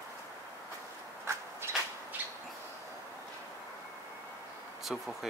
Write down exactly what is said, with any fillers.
Zuflucht